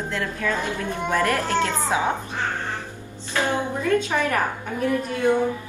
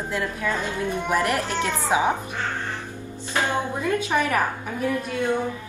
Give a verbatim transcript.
But then apparently when you wet it, it gets soft. So we're gonna try it out. I'm gonna do